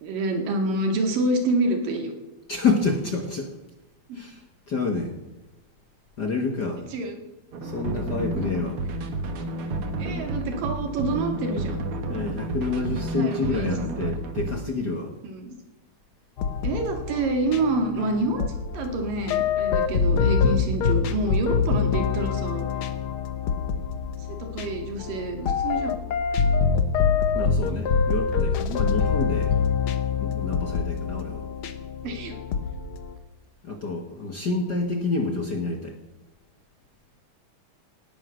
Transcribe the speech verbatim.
えーあの女装してみるといいよ。ちょちょちょちょちゃうね。なれるか。違う。そんな可愛くねえわ。えー、だって顔整ってるじゃん。ひゃくななじゅっセンチぐらいあってでかすぎるわ。うん、えー、だって今、まあ日本人だとねあれだけど平均身長もうヨーロッパなんて言ったらさ背高い女性普通じゃん。まあそうね、ヨーロッパで、まあ日本でナンパされたいかな俺は。あと身体的にも女性になりたい。